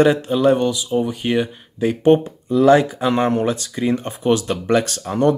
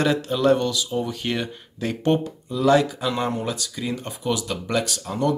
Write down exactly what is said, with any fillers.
red levels over here, they pop like an AMOLED screen. Of course the blacks are not